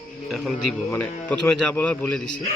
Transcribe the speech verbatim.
এখন দিব, মানে প্রথমে যা বলার বলে দিছি।